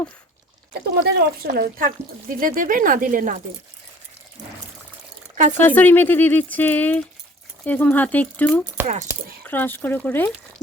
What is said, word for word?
তোমাদের অপশন আছে, থাক দিলে দেবে, না দিলে না দেবে। কাসুরি মেথি দিয়ে দিচ্ছে এরকম হাতে একটু ক্রাশ করে ক্রাশ করে করে